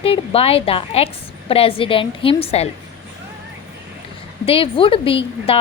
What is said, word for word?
by the ex-president himself. They would be the